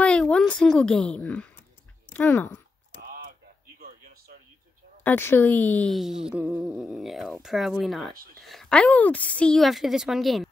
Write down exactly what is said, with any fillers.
Play one single game. I don't know. Ah, okay. Igor, are you gonna start a YouTube channel? Actually, no, probably not. I will see you after this one game.